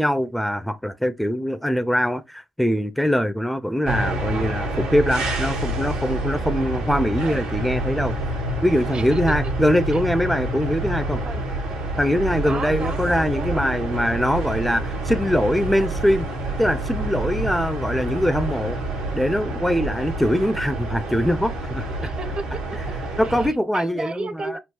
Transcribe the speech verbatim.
nhau và hoặc là theo kiểu underground á, thì cái lời của nó vẫn là coi như là khủng khiếp lắm, nó không nó không nó không hoa mỹ như là chị nghe thấy đâu. Ví dụ thằng Hiếu thứ hai, gần đây chị có nghe mấy bài của Hiếu thứ hai không? Thằng Hiếu thứ hai gần đây nó có ra những cái bài mà nó gọi là xin lỗi mainstream, tức là xin lỗi uh, gọi là những người hâm mộ, để nó quay lại nó chửi những thằng mà chửi nó. Nó có viết một bài như vậy luôn.